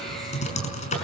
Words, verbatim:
(no speech)